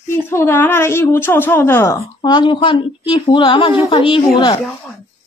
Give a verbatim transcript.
臭的，阿嬷的衣服臭臭的，我要去换衣服了，阿嬷去换衣服了。不要换。